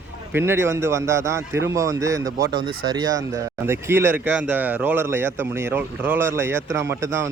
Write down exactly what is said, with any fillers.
பின்னாடி வந்து வந்தால் தான் திரும்ப வந்து இந்த போட்டை வந்து சரியாக அந்த அந்த கீழே இருக்க அந்த ரோலரில் ஏற்ற முடியும். ரோ ரோலரில் ஏற்றினா மட்டும்தான்